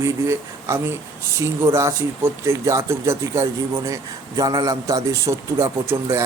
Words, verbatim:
ভিডিওয়ে আমি সিংহ রাশির প্রত্যেক জাতক জাতিকার জীবনে জানালাম তাদের শত্রুরা প্রচণ্ড